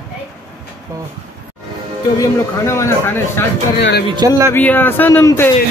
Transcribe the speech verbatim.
तो अभी हम लोग खाना वाना खाने स्टार्ट कर रहे हैं और अभी चल रहा भी है सनम पे।